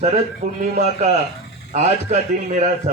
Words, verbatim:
शरद पूर्णिमा का आज का दिन मेरा